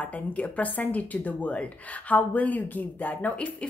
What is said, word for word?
and present it to the world? How will you give that? Now, if, if